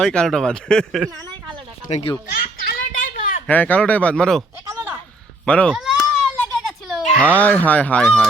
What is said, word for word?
ওই কালোটা বাদ। Thank you. হ্যাঁ কালোটাই বাদ, মারো মারো। High high high high.